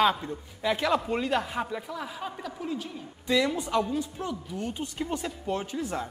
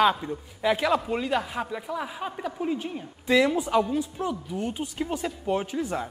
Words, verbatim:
rápido. É aquela polida rápida, aquela rápida polidinha. Temos alguns produtos que você pode utilizar.